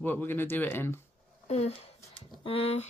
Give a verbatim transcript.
what we're going to do it in. Uh, uh,